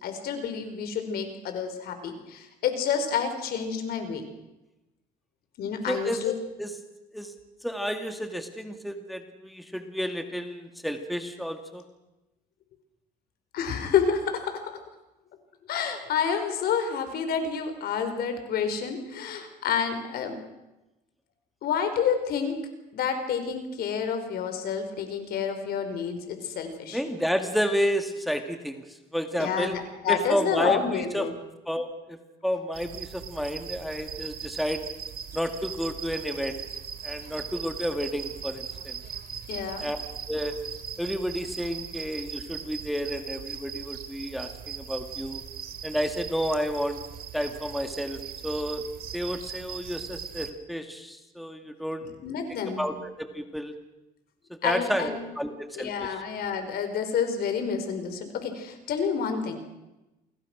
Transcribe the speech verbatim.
I still believe we should make others happy. It's just I have changed my way. You know, I So used is to. is is so are you suggesting so that we should be a little selfish also? I am so happy that you asked that question. And um, why do you think that taking care of yourself, taking care of your needs, it's I selfish? think that's the way society thinks. For Yeah, example, that, if that is for the my wrong way peace of though. for, if for my peace of mind, I just decide not to go to an event and not to go to a wedding, for instance, Yeah. and uh, everybody saying, "Okay, you should be there," and everybody would be asking about you, and I said, "No, I want time for myself." So they would say, "Oh, you're so selfish, so you don't Let think about them. other people." So that's And, how I and call it selfish. yeah, yeah, th- this is very misunderstood. Okay, tell me one thing.